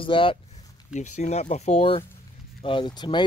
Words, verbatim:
that. You've seen that before. Uh, the tomato